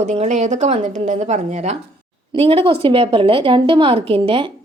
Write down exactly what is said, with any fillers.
ചോദ്യങ്ങൾ ഏതൊക്കെ വന്നിട്ടുണ്ടെന്ന് പറഞ്ഞുതരാം. നിങ്ങളുടെ ക്വസ്റ്റ്യൻ പേപ്പറിൽ രണ്ട് മാർക്കിൻ്റെ